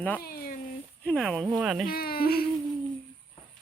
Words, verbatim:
เนาะหน้าหวังหัวนี่